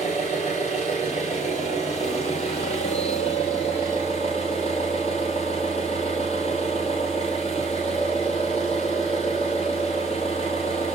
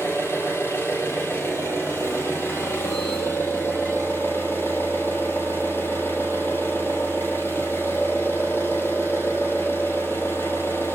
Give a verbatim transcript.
(no speech)